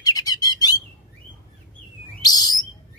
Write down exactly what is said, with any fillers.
(no speech)